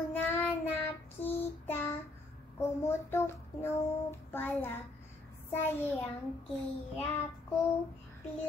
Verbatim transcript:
na nakita, kumutok no pala, sayang kaya ko.